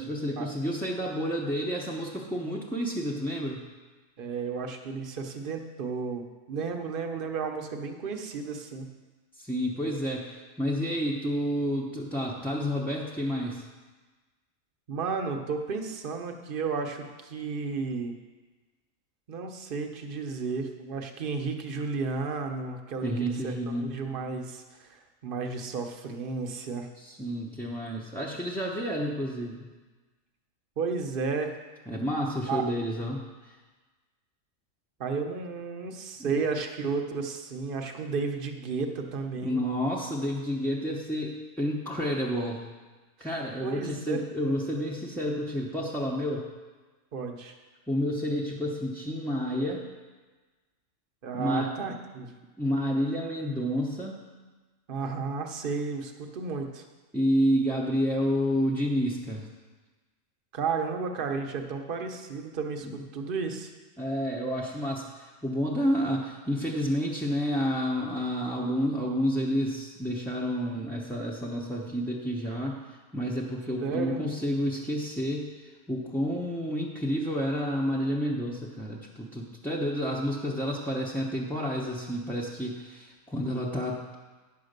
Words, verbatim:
Tipo assim, ele conseguiu sair da bolha dele e essa música ficou muito conhecida, tu lembra? É, eu acho que ele se acidentou. Lembro, lembro, lembro, é uma música bem conhecida, assim. Sim, pois é. Mas e aí, tu, tu tá, Thales Roberto, quem mais? Mano, tô pensando aqui, eu acho que. Não sei te dizer. Eu acho que Henrique e Juliano, aquela, aquele Henrique Juliano. sertanejo mais, mais de sofrência. Sim, quem mais? Acho que eles já vieram, inclusive. Pois é. É massa o show deles, ó. Aí eu não, não sei, acho que outro assim. Acho que o David Guetta também. Nossa, o David Guetta ia ser incredible. Cara, eu vou, te Pois ser, é. eu vou ser bem sincero contigo. Posso falar o meu? Pode. O meu seria tipo assim, Tim Maia, Ah, Ma- tá. Marília Mendonça Aham, sei, eu escuto muito. e Gabriel Diniz, cara. Caramba, cara, a gente é tão parecido, também escuto tudo isso. É, eu acho massa. O bom da. Infelizmente, né, a, a- algum- alguns eles deixaram essa, essa nossa vida aqui já, mas é porque eu não Sério? consigo esquecer o quão incrível era a Marília Mendonça, cara. Tipo, tu, tu tá doido, as músicas delas parecem atemporais, assim, parece que quando ela tá